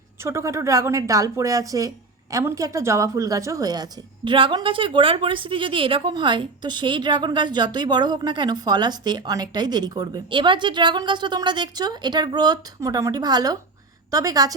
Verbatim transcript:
ছোটোখাটো ড্রাগনের ডাল পড়ে আছে, এমনকি একটা জবা ফুল গাছও হয়ে আছে। ড্রাগন গাছের গোড়ার পরিস্থিতি যদি এরকম হয় তো সেই ড্রাগন গাছ যতই বড় হোক না কেন ফল আসতে অনেকটাই দেরি করবে। এবার যে ড্রাগন গাছটা তোমরা দেখছো এটার গ্রোথ মোটামুটি ভালো, তবে গাছে